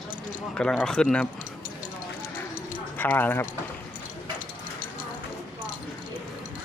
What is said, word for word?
กำลังเอาขึ้นนะครับผ้านะครับ